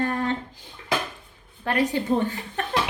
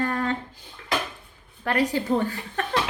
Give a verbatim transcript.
Parang sipon.